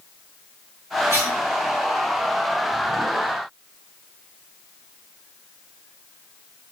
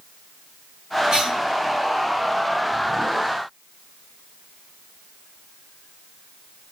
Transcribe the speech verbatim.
(no speech)